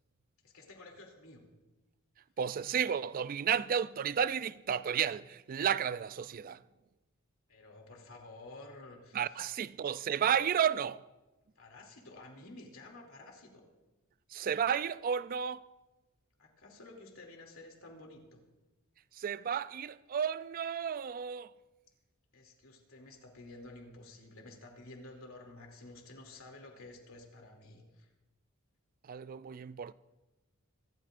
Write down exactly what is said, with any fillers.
Es que este colegio es mío. Posesivo, dominante, autoritario y dictatorial. Lacra de la sociedad. Pero, por favor... Parásito, ¿se va a ir o no? Parásito, a mí me llama parásito. ¿Se va a ir o no? ¿Acaso lo que usted viene a hacer es tan bonito? ¿Se va a ir o no? Es que usted me está pidiendo lo imposible, me está pidiendo el dolor máximo. Usted no sabe lo que esto es para mí. Algo muy importante.